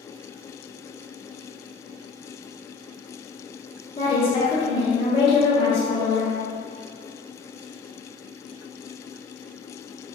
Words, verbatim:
That is by cooking it in a regular rice boiler.